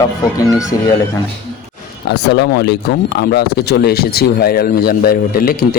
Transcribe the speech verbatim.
ফকিনি serial এখানে। আসসালামু আলাইকুম, আমরা আজকে চলে এসেছি ভাইরাল মিজান ভাইয়ের হোটেলে, কিন্তু